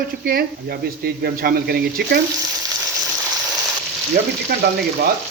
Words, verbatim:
हो चुके हैं। अब यहाँ पे स्टेज पे हम शामिल करेंगे चिकन। यह भी चिकन डालने के बाद